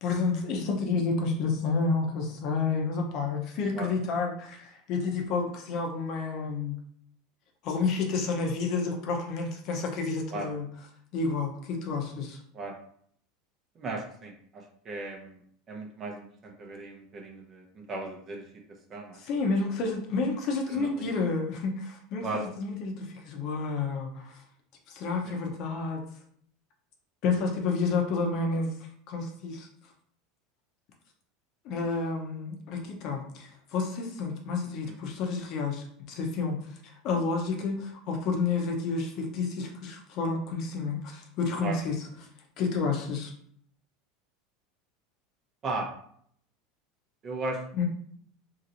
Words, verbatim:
Por exemplo, isto são teorias da conspiração, que eu sei, mas opá, eu prefiro acreditar e ter tipo algo que se alguma, alguma excitação na vida do que propriamente pensar que a vida Claro, toda é igual. O que é que tu achas? claro. Também acho que sim. Acho que é, é muito mais interessante haver aí um bocadinho de, como estavas a dizer, excitação, não é? Sim, mesmo que seja, mesmo que seja tudo Sem dúvida. mentira. Mesmo que seja Claro, tudo mentira e tu ficas, uau, tipo, será que é verdade? Parece que estás tipo a viajar pela maionese, como se diz. Ahm, aqui está. Você se sente mais atraído por histórias reais que desafiam a lógica ou por narrativas fictícias que exploram o conhecimento, o claro. desconhecido? O que é que tu achas? Pá, eu acho Hum?